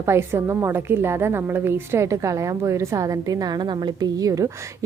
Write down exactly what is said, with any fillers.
പൈസ ഒന്നും മുടക്കില്ലാതെ നമ്മൾ വേസ്റ്റായിട്ട് കളയാൻ പോയൊരു സാധനത്തിൽ നിന്നാണ് നമ്മളിപ്പോൾ ഈ ഒരു